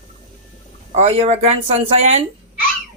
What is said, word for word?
Oh, you're a grandson, Zion?